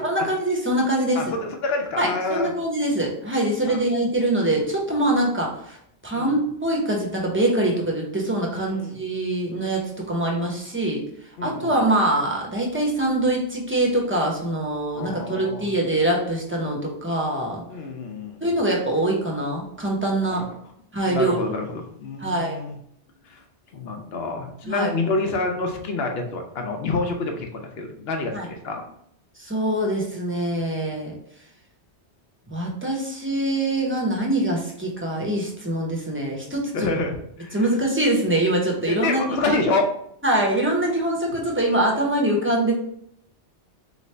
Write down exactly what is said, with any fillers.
そんな感じです、そんな感じであ、そんす。な、そんな感じですはい、そんなか。感じです。はい、それあで焼いてるので、ちょっとまあなんか、ー、うん、パンっぽい感じ、なんかベーカリーとかで売ってそうな感うん、じのやつとかもありますし、うん、うあとはん。まあ、大体サンドイッチ系とか、その、あなんかトルティーヤあ、でラップしたのとか、うん、うん、そういうのがやっぱ多いかな。簡単うん。な、あ、はい、なるほど、なるほど。料理。うーはい。ん、そうなんだ。ちなみに、はい。みのりさんの好きなやつは、あの、日本食でも結構なんですけど、何が好はい。きですか？そうですね。私が何が好きか、いい質問ですね。一つちょっと、めっちゃ難しいですね。今ちょっといろんね、なに、難しいでしょ？はい、いろんな日本食ちょっと今頭に浮かんで